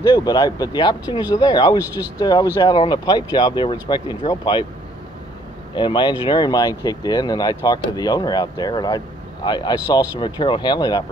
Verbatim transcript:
do, but I but the opportunities are there. I was just uh, I was out on a pipe job. They were inspecting drill pipe, and my engineering mind kicked in, and I talked to the owner out there, and I I, I saw some material handling opportunities.